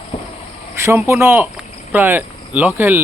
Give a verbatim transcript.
সম্পূর্ণ প্রায় লকের